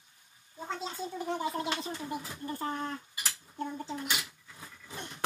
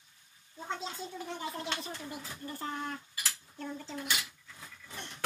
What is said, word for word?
Yung konti asin tubig na guys, lagyan natin siyang tubig hanggang sa lumambot yung